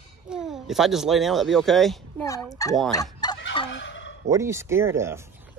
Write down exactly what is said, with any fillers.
Yeah. If I just lay down, would that be okay? No. Why? Okay. What are you scared of?